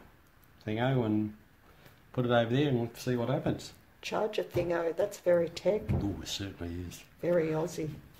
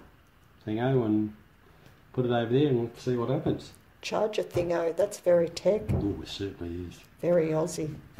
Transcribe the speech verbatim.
Thingo and put it over there and see what happens. Charger thingo, that's very tech. Oh, it certainly is. Very Aussie.